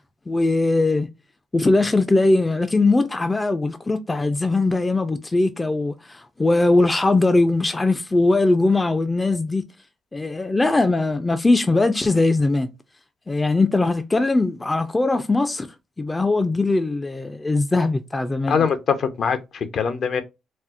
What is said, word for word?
و... وفي الاخر تلاقي لكن متعه بقى، والكوره بتاعت زمان بقى ايام ابو تريكه و... و... والحضري ومش عارف ووائل جمعه والناس دي. آه، لا ما ما فيش، ما بقتش زي زمان. آه، يعني انت لو هتتكلم على كوره في مصر يبقى هو الجيل ال- الذهبي بتاع انا زمان. متفق معاك في الكلام ده.